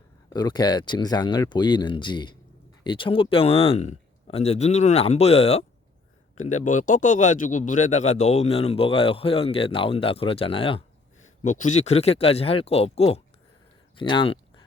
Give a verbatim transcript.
이렇게 증상을 보이는지. 이 청구병은 이제 눈으로는 안 보여요. 근데 뭐 꺾어가지고 물에다가 넣으면 뭐가 허연 게 나온다 그러잖아요. 뭐 굳이 그렇게까지 할 거 없고 그냥